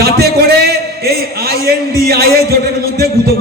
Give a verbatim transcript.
তাতে করে এই আইএনডিআইএ জোটের মধ্যে